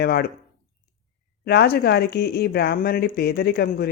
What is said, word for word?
వాడు. రాజుగారికి ఈ బ్రాహ్మణుడి పేదరికం గురించి